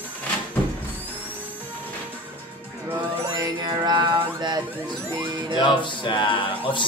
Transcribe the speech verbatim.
Rolling around at the speed of sound.